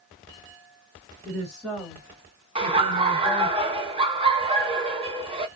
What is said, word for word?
It is so.